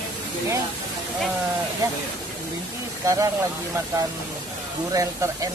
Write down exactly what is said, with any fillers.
Ini uh, ya, Binti sekarang lagi makan durian terenak